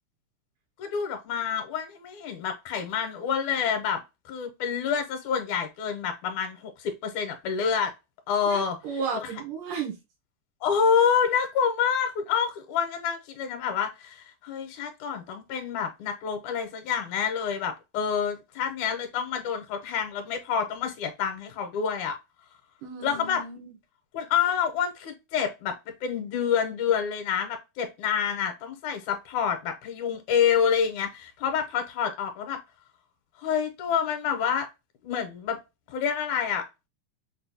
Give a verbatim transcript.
ก็ดูดออกมาอ้วนให้ไม่เห็นแบบไขมันอ้วนเลยแบบคือเป็นเลือดซะส่วนใหญ่เกินแบบประมาณหกสิบเปอร์เซ็นต์อะเป็นเลือดเออน่ากลัวคุณอ้วนโอ้น่ากลัวมากคุณอ้อคืออ้วนก็นั่งคิดเลยนะแบบว่าเฮ้ยชาติก่อนต้องเป็นแบบนักรบอะไรสักอย่างแน่เลยแบบเออชาติเนี้ยเลยต้องมาโดนเขาแทงแล้วไม่พอต้องมาเสียตังค์ให้เขาด้วยอ่ะอืแล้วก็แบบมคุณอ้อเราอ้วนคือเจ็บแบบไปเป็นเดือนเดือนเลยนะแบบเจ็บนานอ่ะต้องใส่ซัพพอร์ตแบบพยุงเอวอะไรอย่างเงี้ยเพราะแบบพอถอดออกแล้วแบบเฮ้ยตัวมันแบบว่าเหมือนแบบเขาเรียกอะไรอ่ะ